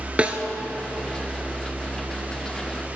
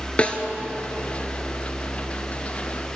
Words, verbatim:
(no speech)